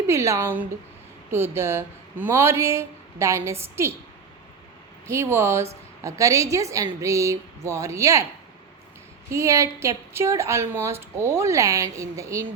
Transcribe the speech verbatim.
belonged to the Maurya dynasty. He was a courageous and brave warrior. He had captured almost all land in the Indian